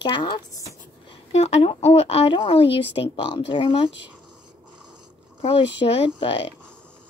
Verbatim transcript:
gas. Now, I don't, oh, I don't really use stink bombs very much. Probably should, but